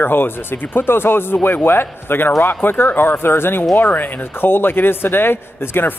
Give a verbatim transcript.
your hoses. If you put those hoses away wet, they're gonna rot quicker, or if there's any water in it and it's cold like it is today, it's gonna